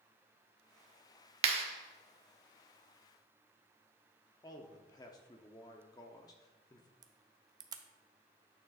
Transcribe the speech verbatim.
All of them pass through the wire gauze.